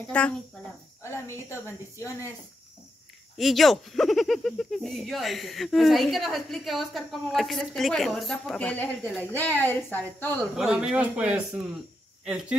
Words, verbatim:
Estas son mis palabras. Hola, amiguitos, bendiciones. Y yo. Y yo. Pues ahí que nos explique Oscar cómo va a ser este juego, ¿verdad? Porque papá. Él es el de la idea, él sabe todo. Bueno, amigos, pues el chiste.